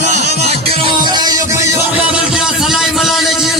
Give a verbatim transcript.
Salam